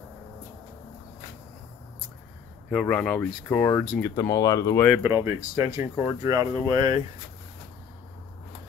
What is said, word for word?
He'll run all these cords and get them all out of the way, but all the extension cords are out of the way.